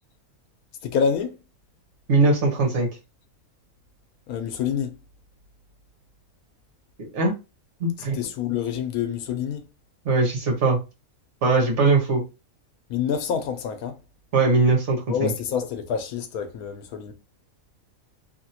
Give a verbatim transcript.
C'était quelle année? mille neuf cent trente-cinq. Euh, Mussolini. Hein? C'était sous le régime de Mussolini. Ouais, je sais pas. Voilà, j'ai pas l'info. mille neuf cent trente-cinq, hein? Ouais, Ouais, ouais, mille neuf cent trente-cinq. c'était ça, c'était les fascistes avec euh, Mussolini.